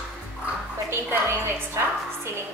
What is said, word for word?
cutting कर रही हूँ एक्स्ट्रा सीलिंग